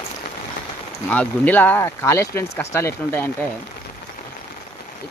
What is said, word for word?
మా గుండెలా college students కష్టాలు ఎట్లుంటాయంటే